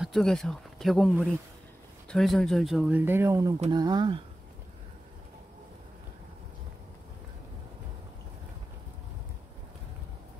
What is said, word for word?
저쪽에서 계곡물이 졸졸졸졸 내려오는구나.